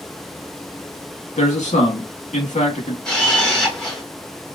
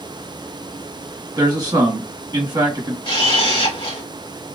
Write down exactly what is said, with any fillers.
There's a sum. In fact, it could...